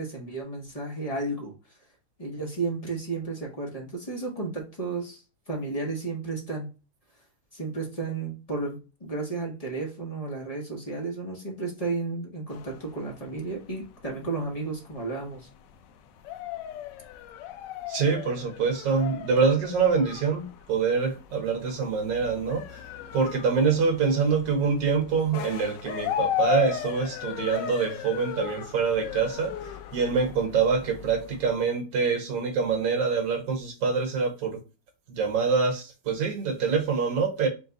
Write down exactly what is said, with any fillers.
les envía un mensaje, algo. Ella siempre, siempre se acuerda. Entonces esos contactos familiares siempre están. Siempre están, por, gracias al teléfono, a las redes sociales, uno siempre está ahí en, en contacto con la familia y también con los amigos, como hablábamos. Sí, por supuesto. De verdad que es una bendición poder hablar de esa manera, ¿no? Porque también estuve pensando que hubo un tiempo en el que mi papá estuvo estudiando de joven también fuera de casa y él me contaba que prácticamente su única manera de hablar con sus padres era por llamadas, pues sí, de teléfono, ¿no? Pero